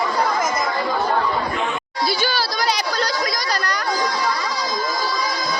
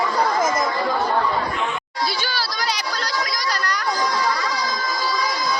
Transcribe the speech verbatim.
जिजू तुम्हाला apple watch पाहिजे होता ना?